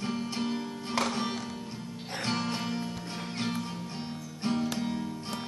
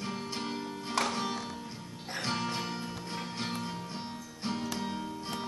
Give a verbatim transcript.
(no speech)